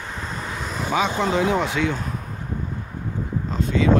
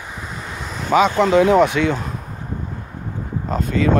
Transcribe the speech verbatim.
Más cuando viene vacío. Afirma.